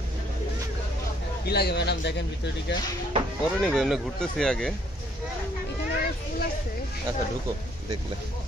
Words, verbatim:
কি লাগে ম্যাডাম দেখেন ভিতরটিকা পরে নিব এমনি ঘুরতেছি আগে এখানে ফুল আছে আচ্ছা ঢুকো দেখলে